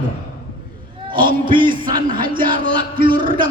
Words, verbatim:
Om pisan hajar laklur